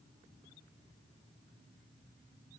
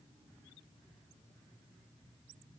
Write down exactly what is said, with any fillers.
(no speech)